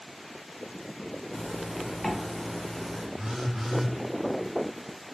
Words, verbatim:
(no speech)